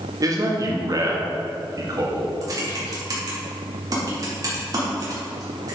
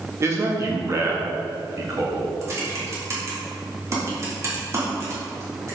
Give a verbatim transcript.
Is that you, Red? He called.